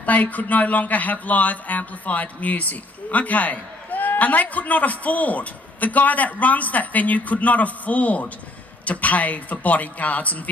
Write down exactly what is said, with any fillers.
They could no longer have live amplified music. Okay. And they could not afford, the guy that runs that venue could not afford to pay for bodyguards and